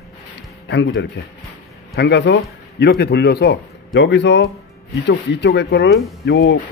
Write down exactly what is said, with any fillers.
담그죠. 이렇게 담가서 이렇게 돌려서 여기서 이쪽 이쪽의 거를 요